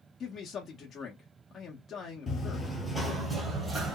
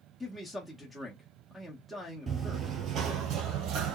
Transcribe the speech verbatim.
Give me something to drink. I am dying of thirst.